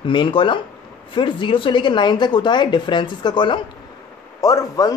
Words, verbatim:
main column, फिर zero से लेकर नाइन तक होता है डिफरेंसेस का कॉलम, और वन